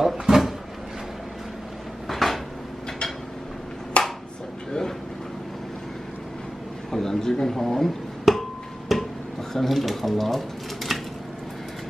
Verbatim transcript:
هلا نجيبهم هون، ندخلهم بالخلاط.